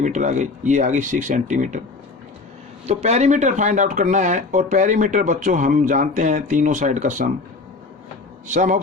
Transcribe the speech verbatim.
Metre आ गई, ये आ गई सिक्स सेंटीमीटर। तो पेरीमीटर फाइंड आउट करना है, और पेरीमीटर बच्चों हम जानते हैं तीनों साइड का सम, सम ऑफ